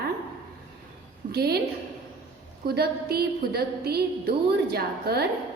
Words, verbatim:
गेंद कूदकती फुदकती दूर जाकर